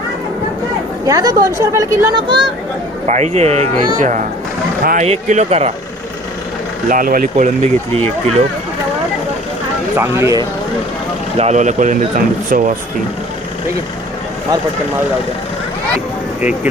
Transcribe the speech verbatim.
ह्याचा दोनशे रुपयाला किलो नको पाहिजे घ्यायच्या. हा एक किलो करा. लालवाली कोळंबी घेतली एक किलो. चांगली आहे लालवाली कोळंबी, चांगली चव असते. ठीक आहे माल पटकन माल जाऊ द्या. एक किलो